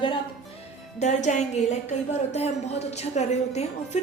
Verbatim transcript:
अगर आप डर जाएंगे, लाइक कई बार होता है हम बहुत अच्छा कर रहे होते हैं और फिर